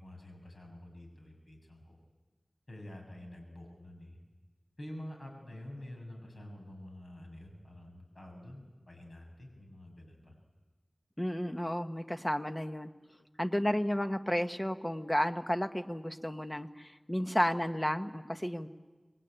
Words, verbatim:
Kasi yung kasama ko dito, yung pinsan ko. Siya yata yung nag-book nun, eh. So, yung mga app na yun, meron ng kasama bang mga ano yun, parang tawag dun, pahinante, may mga ganun ba? Mm, oo, may kasama na yun. Andun na rin yung mga presyo kung gaano kalaki kung gusto mo ng minsanan lang, o kasi yung